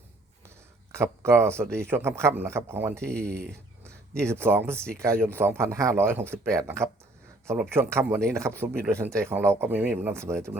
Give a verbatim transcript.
ครับก็สวัสดีช่วงค่ำๆนะครับของวันที่ยี่สิบสองพฤศจิกายนสองพันห้าร้อยหกสิบแปดนะครับสำหรับช่วงค่ำวันนี้นะครับซุ้มมีดโดยทันใจของเราก็มีมีนำเสนอจำนวน